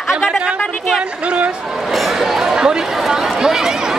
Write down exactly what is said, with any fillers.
Agak dekatan dikit. Lurus. Mau di. Mau.